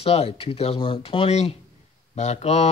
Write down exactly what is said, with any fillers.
Side, two thousand one hundred twenty, back off.